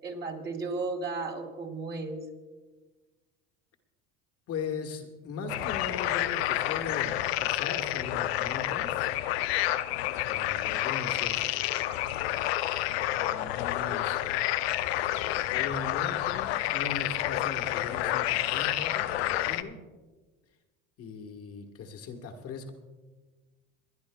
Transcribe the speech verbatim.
el mat de yoga o cómo es? Pues más que nada yo lo que suelo hacer son mañanitas, eh, de algunos sus eh, digamos, el movimiento, un espacio que yo me sienta cómodo, tranquilo y que se sienta fresco.